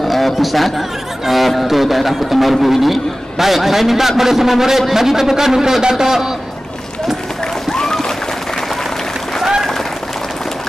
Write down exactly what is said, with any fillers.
uh, pusat uh, ke daerah Kota Marudu ini. Baik, saya minta kepada semua murid bagi tepukan untuk Dato'